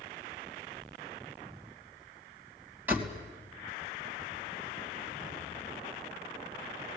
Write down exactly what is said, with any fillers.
(no speech)